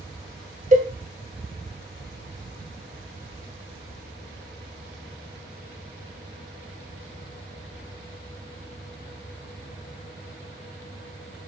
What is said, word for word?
(no speech)